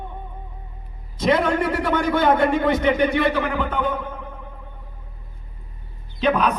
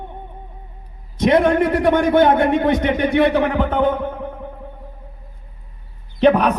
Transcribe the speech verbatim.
છે રણનીતિ તમારી કોઈ આગળની કોઈ સ્ટ્રેટેજી હોય તો મને બતાવો કે ભાષા